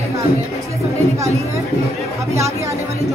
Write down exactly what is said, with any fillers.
निकाले, पिछले संडे निकाली है। अभी आगे आने वाले